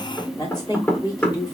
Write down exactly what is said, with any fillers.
let's think what we can do